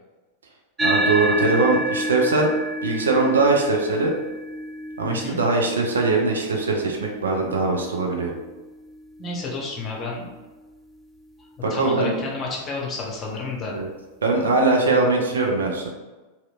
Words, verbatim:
Ha, doğru, telefon işlevsel, bilgisayar onun daha işlevseli. Ama Hı işte hı. daha işlevsel yerine işlevsel seçmek bazen daha basit olabiliyor. Neyse dostum ya, ben tam Bakalım olarak ben, kendimi açıklayamadım sana sanırım da. evet. Ben hala şey almayı düşünüyorum ben.